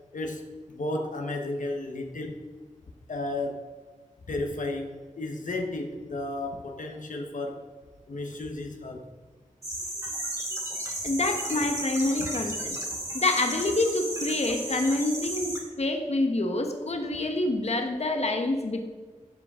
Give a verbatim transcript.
It's both amazing and little uh, terrifying, isn't it? The potential for misuse is hug. That's my primary concern. The ability to create convincing fake videos could really blur the lines